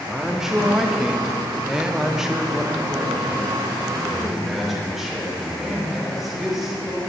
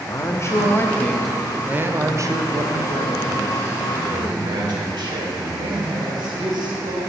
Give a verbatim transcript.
I'm sure I can't, and I'm sure what people think. Imagine the show. And it's still